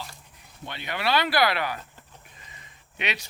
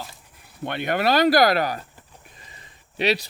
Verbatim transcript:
Why do you have an arm guard on? It's